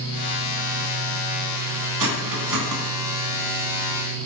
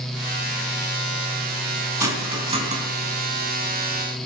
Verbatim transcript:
(no speech)